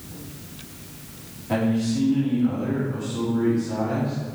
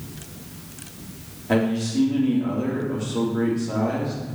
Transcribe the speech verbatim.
Have you seen any other of so great size?